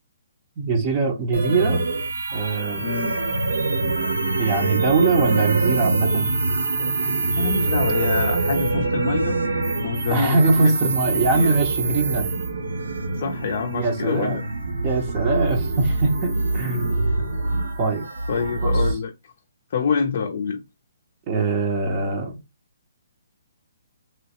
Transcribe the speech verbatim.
جزيرة جزيرة آه مم. يعني دولة ولا جزيرة عامة؟ انا مش دعوه، هي حاجه في وسط الميه والجو حاجة في وسط الماء يا عم، ماشي جرينلاند. صح يا عم، يا عشان كده بقول لك. سلام، يا سلام. طيب طيب اقول بص. لك. طب قول انت بقى، قول. آه